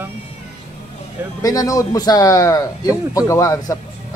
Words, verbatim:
Pinanood mo sa yung paggawa sa